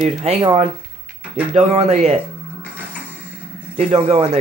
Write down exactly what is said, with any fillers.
Dude, hang on. Dude, don't go in there yet. Dude, don't go in there.